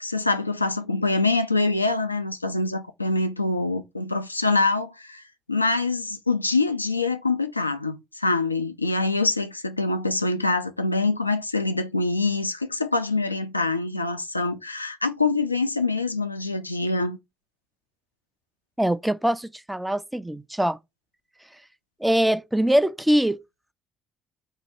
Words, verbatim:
Você sabe que eu faço acompanhamento, eu e ela, né? Nós fazemos acompanhamento com um profissional, mas o dia a dia é complicado, sabe? E aí eu sei que você tem uma pessoa em casa também, como é que você lida com isso? O que, que você pode me orientar em relação à convivência mesmo no dia a dia? É, o que eu posso te falar é o seguinte, ó. É, primeiro que